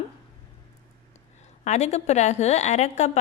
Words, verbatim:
அதுக்கு பிறகு அரைக்க